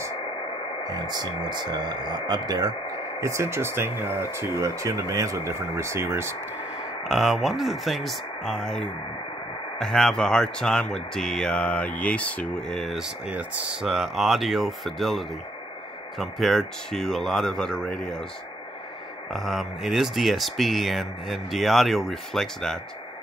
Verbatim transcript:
and seeing what's uh, up there. It's interesting uh, to uh, tune the bands with different receivers. Uh, one of the things I have a hard time with the uh, Yaesu is its uh, audio fidelity compared to a lot of other radios. Um, it is D S P, and, and the audio reflects that.